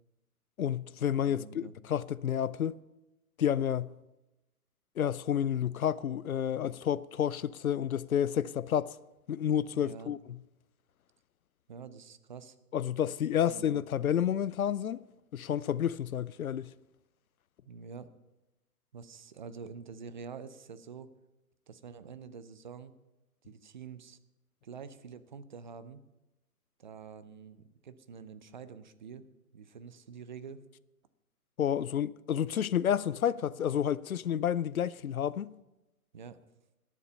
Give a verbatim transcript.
Und wenn man jetzt be betrachtet Neapel, die haben ja erst Romelu Lukaku äh, als Tor Torschütze und das ist der sechster Platz mit nur zwölf Ja, Toren. ja, das ist krass. Also, dass die Erste in der Tabelle momentan sind, ist schon verblüffend, sage ich ehrlich. Ja, was also in der Serie A ist es ja so, dass wenn am Ende der Saison die Teams gleich viele Punkte haben, dann gibt es ein Entscheidungsspiel. Wie findest du die Regel? Boah, so, also zwischen dem ersten und Zweitplatz, also halt zwischen den beiden, die gleich viel haben. Ja,